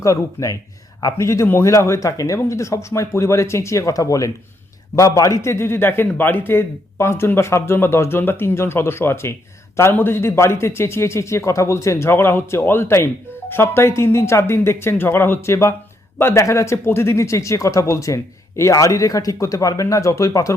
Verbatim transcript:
রূপ নেয়। আপনি যদি মহিলা হয়ে থাকেন এবং যদি সবসময় পরিবারে চেঁচিয়ে কথা বলেন, বা বাড়িতে যদি দেখেন বাড়িতে পাঁচজন বা সাতজন বা দশজন বা তিনজন সদস্য আছে, তার মধ্যে যদি বাড়িতে চেঁচিয়ে চেঁচিয়ে কথা বলছেন, ঝগড়া হচ্ছে অল টাইম, সপ্তাহে তিন দিন চার দিন দেখছেন ঝগড়া হচ্ছে, বা বা দেখা যাচ্ছে প্রতিদিনই চেঁচিয়ে কথা বলছেন, এই আড়ি রেখা ঠিক করতে পারবেন না। যতই পাথর